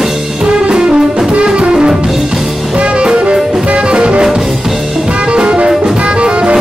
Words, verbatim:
(no speech)